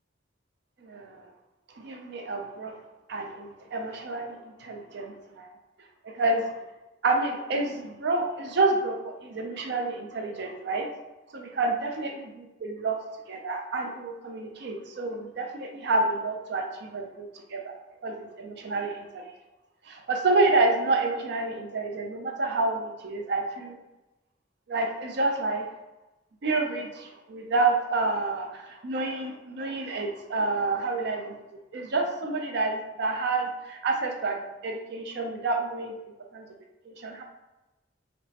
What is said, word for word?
uh, give me a work and emotionally intelligent man because I mean it's broke. It's just broke, but it's emotionally intelligent, right? So we can definitely do a lot together, and we will communicate. So we definitely have a lot to achieve and do together because it's emotionally intelligent. But somebody that is not emotionally intelligent, no matter how rich it is, I feel like it's just like being rich without uh knowing knowing it's uh how will I put it? It's just somebody that is, that has access to ed- education without knowing the importance of education.